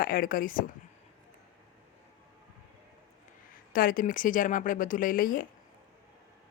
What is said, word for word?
Add કરીશું. તો આ રીતે મિક્સી જારમાં આપણે બધું લઈ લઈએ.